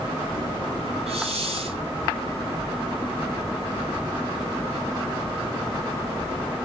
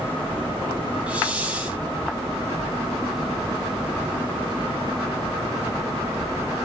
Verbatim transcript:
(no speech)